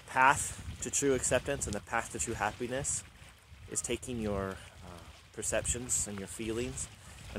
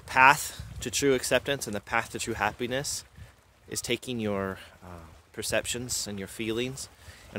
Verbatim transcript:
path to true acceptance and the path to true happiness is taking your uh, perceptions and your feelings